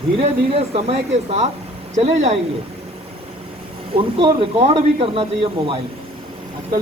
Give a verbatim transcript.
धीरे धीरे समय के साथ चले जाएंगे, उनको रिकॉर्ड भी करना चाहिए मोबाइल। आजकल